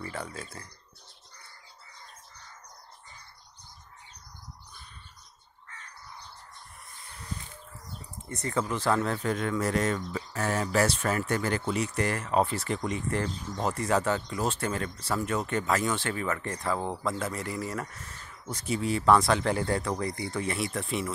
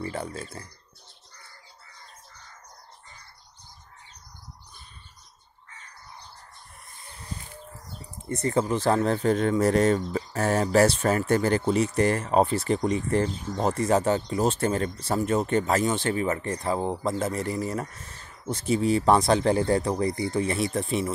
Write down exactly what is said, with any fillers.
भी डाल देते हैं। इसी कब्रिस्तान में फिर मेरे बेस्ट फ्रेंड थे, मेरे कुलीग थे, ऑफिस के कुलीग थे, बहुत ही ज़्यादा क्लोज़ थे मेरे, समझो कि भाइयों से भी बढ़ के था वो बंदा मेरे लिए ना। उसकी भी पाँच साल पहले डेथ हो गई थी, तो यहीं दफन हुई।